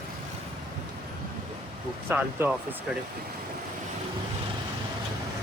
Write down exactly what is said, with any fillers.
चालतो ऑफिसकडे.